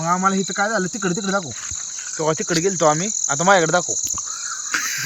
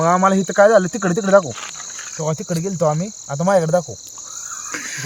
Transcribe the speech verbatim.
मग आम्हाला इथं काय झालं तिकडे तिकडे दाखव. तेव्हा तिकडे गेलो आम्ही, आता माझ्याकडे दाखव.